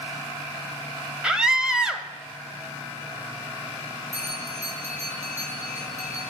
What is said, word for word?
(no speech)